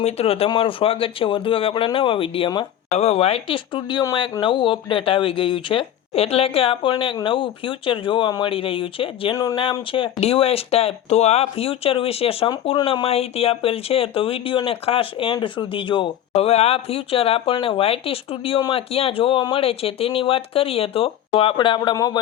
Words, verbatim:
મિત્રો તમારું સ્વાગત છે વધુ એક આપણા નવા વિડીયોમાં। હવે વાયટી સ્ટુડિયોમાં એક નવું અપડેટ આવી ગયું છે, એટલે કે આપણને એક નવું ફ્યુચર જોવા મળી રહ્યું છે જેનું નામ છે ડિવાઇસ ટાઈપ। તો આ ફ્યુચર વિશે સંપૂર્ણ માહિતી આપેલ છે, તો વિડીયોને ખાસ એન્ડ સુધી જોવો। હવે આ ફ્યુચર આપણને વાયટી સ્ટુડિયોમાં ક્યાં જોવા મળે છે તેની વાત કરીએ તો આપણે આપણા મોબાઈલ